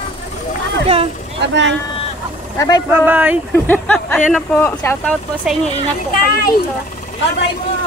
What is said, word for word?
Okay, bye-bye. Bye-bye po. Bye-bye. Ayan na po. Shout out po sa inyo. Ingat po kayo dito. Bye-bye po.